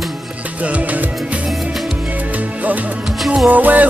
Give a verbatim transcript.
Chúa ơi